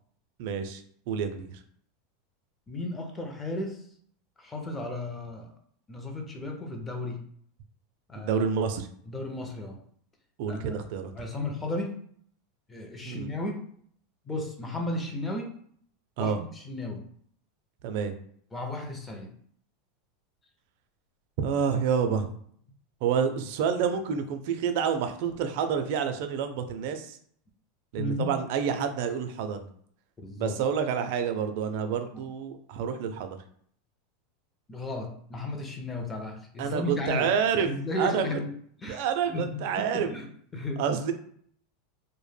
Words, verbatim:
ماشي، قول يا كبير. مين اكتر حارس حافظ على نظافة شباكه في الدوري؟ الدوري آه، المصري. الدوري المصري اه. قول كده آه، اختياراتك. عصام الحضري، آه، مم. الشناوي. بص، محمد الشناوي، واحمد اه. الشناوي، تمام. وعبد الواحد السيد. اه يابا، هو السؤال ده ممكن يكون فيه خدعة ومحطوط الحضر فيه علشان يلخبط الناس، لان مم. طبعا اي حد هيقول الحضر. بس بالظبط. اقول لك على حاجة برضو، انا برضو هروح للحضر. غلط، محمد الشناوي بتاع الاهلي. انا ازاي مش كنت عارف؟ عارف ازاي مش انا عارف؟ كنت انا كنت عارف. اصل